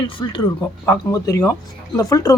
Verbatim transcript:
Filter இருக்கும், பார்க்கும்போது தெரியும். இந்த ஃபில்டர்